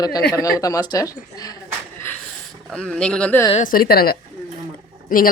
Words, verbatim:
பாருங்க ஊத்தா மாஸ்டர் எங்களுக்கு வந்து சொல்லித்தராங்க.